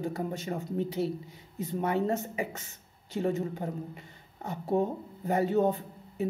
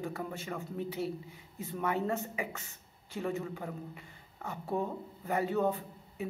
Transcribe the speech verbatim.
the combustion of methane is minus x kilojoule per mole. आपको value of